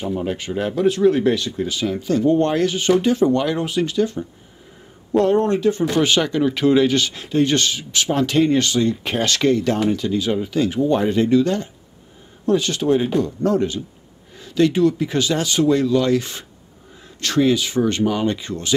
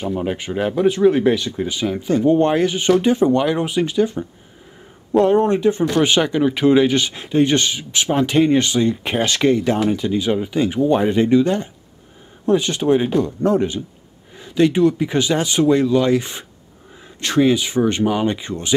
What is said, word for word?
I'm not an expert at, but it's really basically the same thing. Well, why is it so different? Why are those things different? Well, they're only different for a second or two. They just they just spontaneously cascade down into these other things. Well, why do they do that? Well, it's just the way they do it. No, it isn't. They do it because that's the way life transfers molecules.